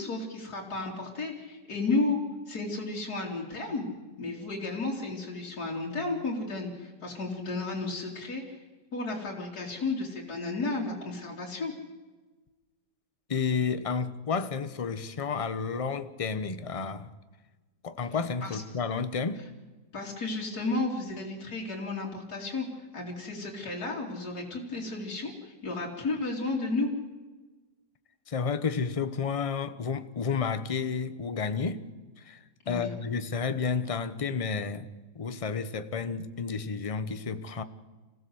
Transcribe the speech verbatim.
soif qui ne sera pas emportée. Et nous, c'est une solution à long terme, mais vous également, c'est une solution à long terme qu'on vous donne, parce qu'on vous donnera nos secrets pour la fabrication de ces bananes-là, la conservation. Et en quoi c'est une solution à long terme? En quoi c'est une parce, solution à long terme? Parce que justement, vous éviterez également l'importation. Avec ces secrets-là, vous aurez toutes les solutions. Il n'y aura plus besoin de nous. C'est vrai que sur ce point, vous, vous marquez ou gagnez. Euh, oui. Je serais bien tenté, mais vous savez, ce n'est pas une, une décision qui se prend